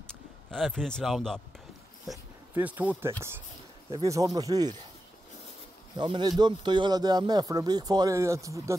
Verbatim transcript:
Här finns Roundup. Det finns Totex. Det finns hormoslyr. Ja, men det är dumt att göra det med, för det blir kvar i ett,